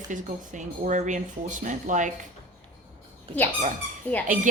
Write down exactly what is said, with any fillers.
physical thing or a reinforcement, like, good yeah. job, right? Yeah. Again,